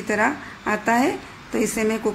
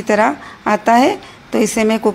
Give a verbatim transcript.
तरह आता है। तो इसे मैं